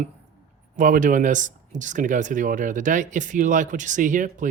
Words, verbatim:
while we're doing this, I'm just going to go through the order of the day. If you like what you see here, please